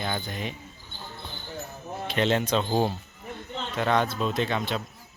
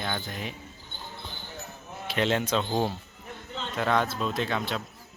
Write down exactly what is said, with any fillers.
आज आहे खेल्यांचा होम. तर आज बहुतेक आमच्या